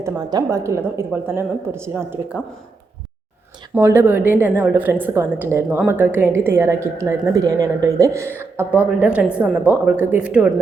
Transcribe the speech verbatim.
എടുത്ത് മാറ്റാം. ബാക്കിയുള്ളതും ഇതുപോലെ തന്നെ ഒന്ന് പൊരിച്ച് മാറ്റി വെക്കാം. മോളുടെ ബർത്ത്ഡേൻ്റെ അന്ന് അവളുടെ ഫ്രണ്ട്സൊക്കെ വന്നിട്ടുണ്ടായിരുന്നു. ആ മക്കൾക്ക് വേണ്ടി തയ്യാറാക്കിയിട്ടുണ്ടായിരുന്ന ബിരിയാണിയാണ് കേട്ടോ ഇത്. അപ്പോൾ അവളുടെ ഫ്രണ്ട്സ് വന്നപ്പോൾ അവൾക്ക് ഗിഫ്റ്റ് കൊടുത്തു.